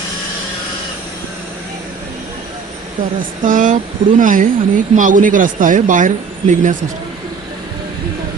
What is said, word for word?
रस्ता पुढून आहे आणि एक मागून एक रस्ता आहे बाहेर निघण्यासाठी.